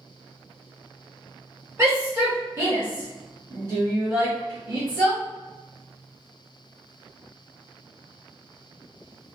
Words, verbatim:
Mister Penis, do you like pizza?